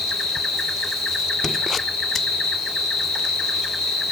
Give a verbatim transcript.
(no speech)